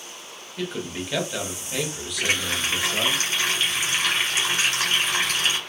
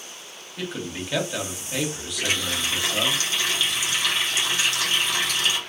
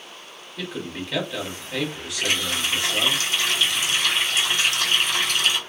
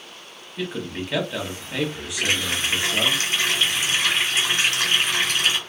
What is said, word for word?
It couldn't be kept out of the papers, said Lord Clissold.